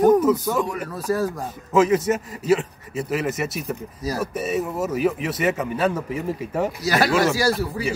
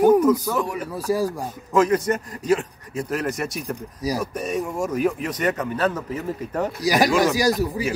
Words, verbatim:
puto un sol. sol. No seas va. O yo decía, yo, yo entonces le decía chiste, pero yeah. no tengo gordo. Yo, yo seguía caminando, pero yo me quitaba. Ya lo hacía sufrir.